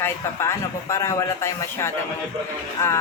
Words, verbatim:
kahit pa paano po para wala tayong masyadong uh,